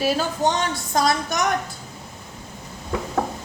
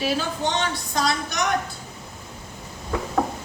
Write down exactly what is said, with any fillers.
Ten of Wands, Sun card.